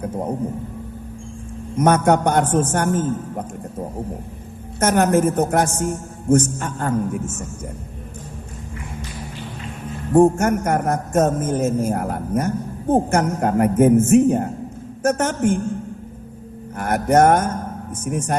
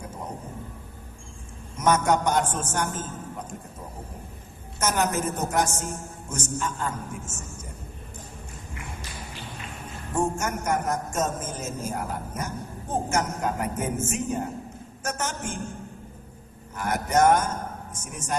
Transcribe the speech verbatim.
ketua umum. Maka Pak Arsul Sani wakil ketua umum. Karena meritokrasi Gus Aang jadi sekjen. Bukan karena kemilenialannya, bukan karena Gen Z-nya, tetapi ada di sini saya